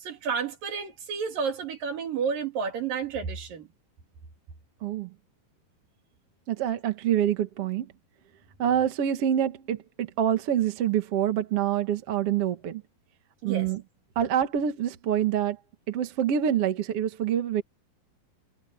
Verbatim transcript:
So transparency is also becoming more important than tradition. Oh, that's a- actually a very good point. Uh, so you're saying that it, it also existed before, but now it is out in the open. Yes. Mm, I'll add to this, this point that it was forgiven, like you said, it was forgiven. With,